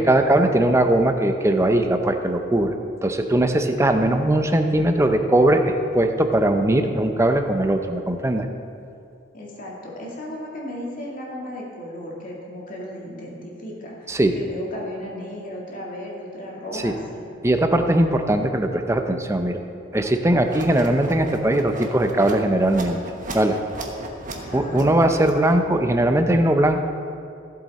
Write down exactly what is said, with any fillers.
Cada cable tiene una goma que, que lo aísla, pues que lo cubre. Entonces tú necesitas al menos un centímetro de cobre expuesto para unir un cable con el otro, ¿me comprendes? Exacto. Esa goma que me dice es la goma de color, que como que lo identifica, que veo Sí, que había una negra, otra verde, otra roja, sí. sí. Y esta parte es importante que le prestes atención, mira. Existen aquí generalmente en este país dos tipos de cables generalmente, ¿vale? U- Uno va a ser blanco y generalmente hay uno blanco